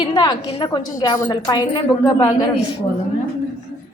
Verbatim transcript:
కింద కింద కొంచెం గ్యాప్ ఉండాలి, పైన బుగ్గ బాగా తీసుకోవాలి.